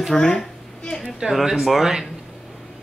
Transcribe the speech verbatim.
For me? Yeah. That I can borrow? Fine.